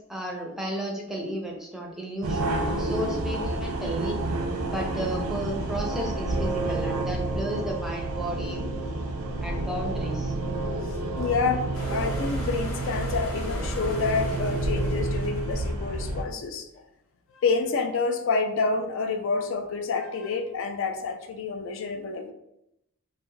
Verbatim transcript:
are biological events, not illusion. The source may be mentally, but the whole process is physical, and that blurs the mind body and boundaries. Yeah, I think brain scans are, you know, show that uh, changes during placebo responses. Pain centers quiet down, uh, reward circuits activate, and that's actually a measurable